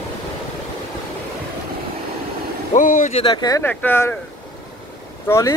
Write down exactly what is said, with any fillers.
ওই যে দেখেন একটা ট্রলি